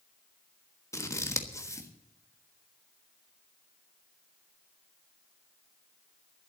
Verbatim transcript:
(no speech)